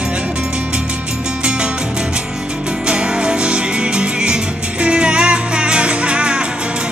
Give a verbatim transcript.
(no speech)